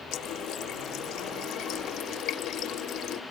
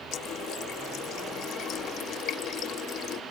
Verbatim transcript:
(no speech)